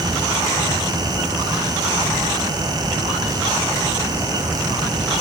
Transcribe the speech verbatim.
(no speech)